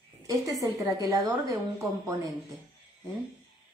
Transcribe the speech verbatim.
Este es el craquelador de un componente. ¿Ven?